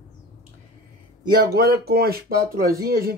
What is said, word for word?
E agora com a espátulazinha a gente